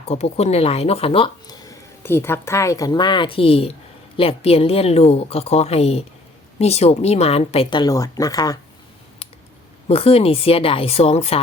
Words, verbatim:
ขอบพระคุณหลายๆเนาะค่ะเนาะที่ทักทายกันมาที่แลกเปลี่ยนเรียนรู้ก็ขอให้มีโชคมีหมานไปตลอดนะคะเมื่อคืนนี่เสียดายสองสาม